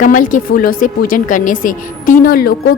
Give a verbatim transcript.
कमल के फूलों से पूजन करने से तीनों लोकों